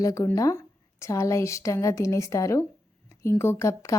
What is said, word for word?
లేకుండా చాలా ఇష్టంగా తినేస్తారు. ఇంకొక